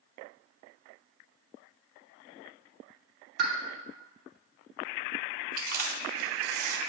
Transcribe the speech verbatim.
(no speech)